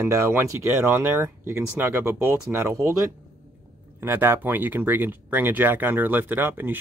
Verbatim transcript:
And uh, once you get on there, you can snug up a bolt and that'll hold it. And at that point, you can bring a, bring a jack under, lift it up, and you